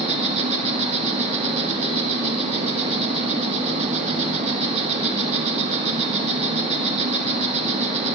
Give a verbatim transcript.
(no speech)